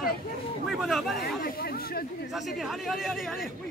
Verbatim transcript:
Oui, bonhomme, allez. Ça, c'est bien. Allez, allez, allez, allez. Oui.